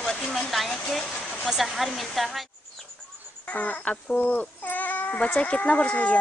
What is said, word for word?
गर्भवती महिलाएं के पोषाहार मिलता है। आपको बच्चा कितना वर्ष हो गया?